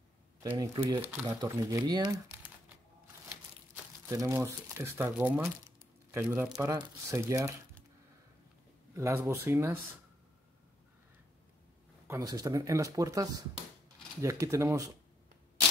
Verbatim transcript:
También incluye la tornillería. Tenemos esta goma que ayuda para sellar las bocinas cuando se están en las puertas. Y aquí tenemos